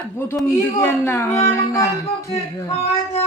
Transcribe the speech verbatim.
প্রথম দিকে না